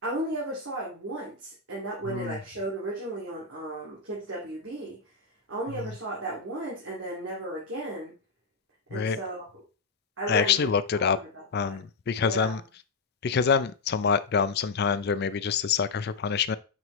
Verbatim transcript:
I only ever saw it once, and that when it Mm. like showed originally on um Kids W B, I only ever Mm. saw it that once and then never again. And Right. so I I learned actually looked it a up lot about that. um, because Yeah. I'm because I'm somewhat dumb sometimes, or maybe just a sucker for punishment.